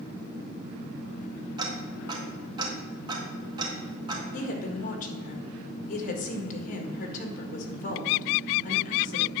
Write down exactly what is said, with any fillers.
He had been watching her. It had seemed to him her temper was involved, an accident.